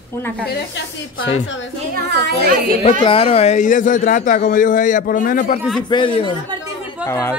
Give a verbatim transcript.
una carne. Pero es que así pasa, sí. A veces sí, ay, sí. Pues claro, eh, y de eso se trata, como dijo ella, por lo menos participé, dijo.